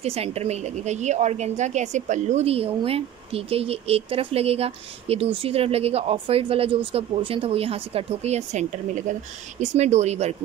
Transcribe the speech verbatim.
के सेंटर में ही लगेगा। ये ऑर्गेन्जा के ऐसे पल्लू दिए हुए हैं, ठीक है, ये एक तरफ लगेगा, ये दूसरी तरफ लगेगा। ऑफ वाइट वाला जो उसका पोर्शन था वो यहाँ से कट होकर या सेंटर में लगेगा। इसमें डोरी वर्क